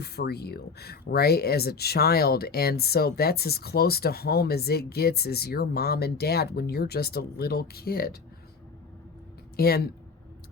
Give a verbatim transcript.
for you, right, as a child. And so that's as close to home as it gets, as your mom and dad when you're just a little kid. And